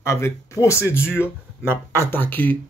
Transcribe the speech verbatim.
avec procédure n'a attaqué